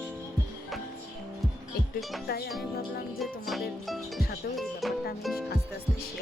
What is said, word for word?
একটু, তাই আমি ভাবলাম যে তোমাদের সাথেও এই ব্যাপারটা আমি আস্তে আস্তে শেয়ার